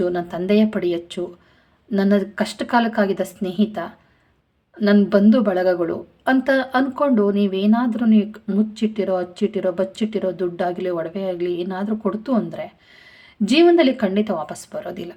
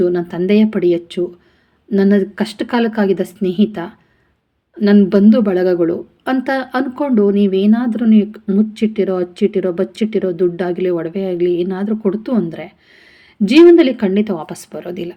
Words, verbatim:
ನನ್ನ ತಂದೆಯ ಪಡಿಯಚ್ಚು, ನನ್ನ ಕಷ್ಟ ಕಾಲಕ್ಕಾಗಿದ್ದ ಸ್ನೇಹಿತ, ನನ್ನ ಬಂಧು ಬಳಗಗಳು ಅಂತ ಅಂದ್ಕೊಂಡು ನೀವೇನಾದರೂ ನೀವು ಮುಚ್ಚಿಟ್ಟಿರೋ ಹಚ್ಚಿಟ್ಟಿರೋ ಬಚ್ಚಿಟ್ಟಿರೋ ದುಡ್ಡಾಗಲಿ ಒಡವೆ ಆಗಲಿ ಏನಾದರೂ ಕೊಡ್ತು ಅಂದರೆ ಜೀವನದಲ್ಲಿ ಖಂಡಿತ ವಾಪಸ್ ಬರೋದಿಲ್ಲ.